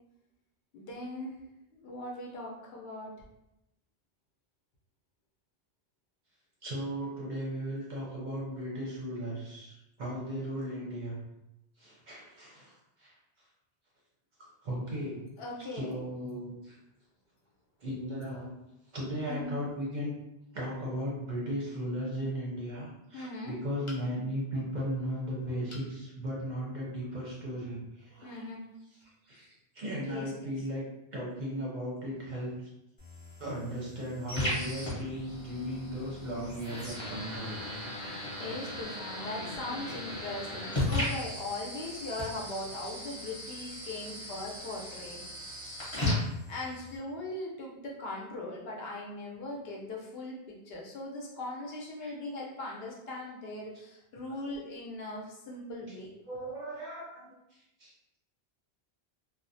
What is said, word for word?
Then what we talk about? So today we will talk about British rulers, how they ruled India. Okay, Okay. so in the today I Mm-hmm. thought we can talk about British rulers in India Mm-hmm. because many people know the basics but not the deeper story. Mm-hmm. And I Yes, feel yes. like talking about it helps to understand how India changed during those long years of control. Yes, Tufan, that sounds interesting because I always hear about how the British came first for trade and slowly took the control, but I never get the full picture. So this conversation will be help understand their rule in a simple way.